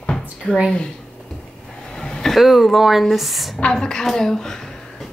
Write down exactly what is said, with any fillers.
It's green. Ooh, Lauren, this avocado.